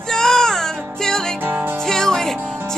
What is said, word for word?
done till it, till we